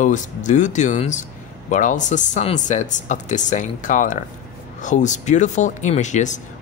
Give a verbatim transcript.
Both blue dunes, but also sunsets of the same color, whose beautiful images